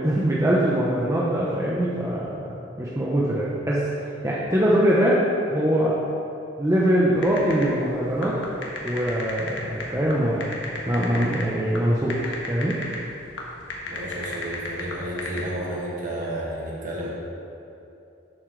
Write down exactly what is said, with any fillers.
مية ألف مهرجانات بقى فاهمني، فمش موجود في الراب. بس يعني تقدر تقول الراب هو ليفل راقي من المهرجانات وفاهم يعني منصوب فاهمني. ماشي يا صديقي، خلينا ننزل مرة ونتكلم.